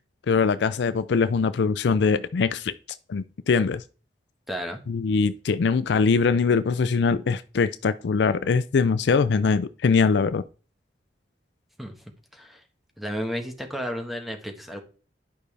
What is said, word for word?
pero La Casa de Papel es una producción de Netflix, ¿entiendes? Claro. Y tiene un calibre a nivel profesional espectacular. Es demasiado genial, genial, la verdad. También me hiciste acordar hablando de Netflix.